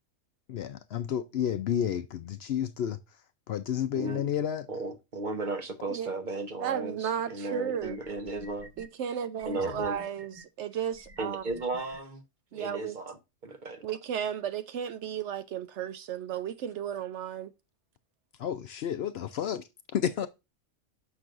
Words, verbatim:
Yeah, I'm to yeah, B A. Did she used to participate in any of that? Well, women are supposed yeah, to evangelize. That is not in true. In, in Islam, you can't evangelize. In, it just um, in Islam. Yeah, in we, Islam, we can, but it can't be like in person. But we can do it online. Oh shit! What the fuck?